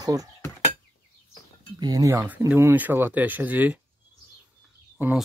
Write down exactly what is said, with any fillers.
Yeni yanıb. İndi onu inşallah dəyişəcəyik. Ondan